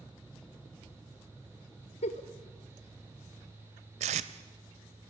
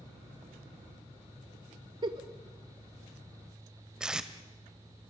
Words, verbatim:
(no speech)